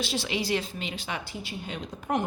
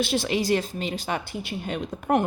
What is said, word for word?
It's just easier for me to start teaching her with the prongs.